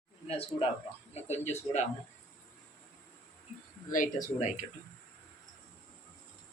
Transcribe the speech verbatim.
இன்னும் சூடாகட்டும், இன்னும் கொஞ்சம் சூடாகும், லைட்டாக சூடாகிக்கட்டும்.